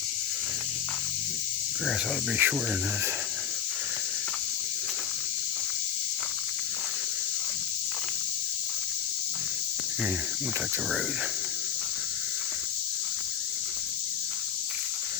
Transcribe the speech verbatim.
Grass ought to be shorter than this. Yeah, I'm gonna take the road.